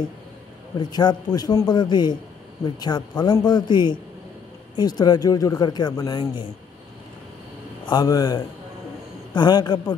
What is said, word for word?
वृक्षात पुष्पम पतति, वृक्षात फलम पतति, इस तरह जोड़ जोड़ करके आप बनाएंगे। अब कहाँ का